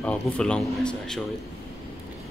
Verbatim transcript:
I'll move along as I show it.